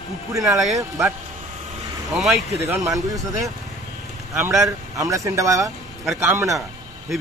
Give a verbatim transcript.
কুটকুটি নালাগে বাট অমায়িক খেতে, কারণ মানগুলির সাথে আমরার আমরা সেন্টা পাওয়া আর কামনা